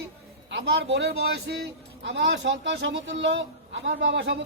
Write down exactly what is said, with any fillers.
আমার বোনের বয়সী, আমার সন্তান সমতুল্য, আমার বাবা সমতুল্য।